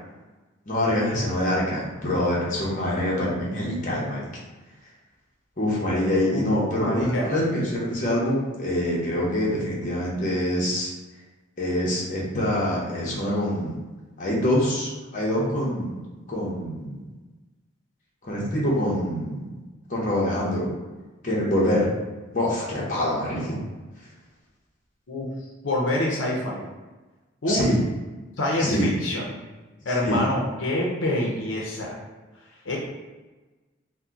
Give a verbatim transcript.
No, organiza, no de arca. Brother, eso es una vaina que para mí es angelical, marica. Uf, marica, y, y no, pero ahora Marica, ahora que mencionas ese álbum, eh, creo que definitivamente es, es esta, es una con, hay dos, hay dos con, con, con este tipo, con, con Rauw Alejandro, que en el Volver, uf, qué palo, marica. uf, Volver y Sci-Fi. Uf, Sí, Science sí, Fiction. sí. Hermano, qué belleza. Eh,